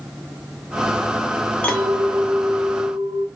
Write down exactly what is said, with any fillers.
(no speech)